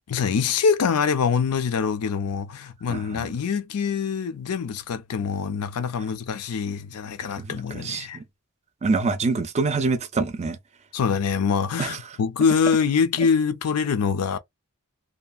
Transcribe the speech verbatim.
そう、一週間あれば御の字だろうけども、まあ、な、あ有給全部使ってもなかなか難しいんじゃないかなって思うよね。難しい。あの、まあ、淳君勤め始めてたもんね。そうだね。まあ、僕、有給取れるのが、